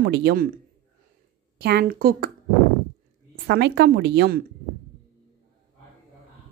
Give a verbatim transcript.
முடியும். can cook சமைக்க முடியும்.